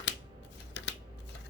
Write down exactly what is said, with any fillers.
(no speech)